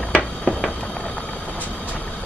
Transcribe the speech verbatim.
(no speech)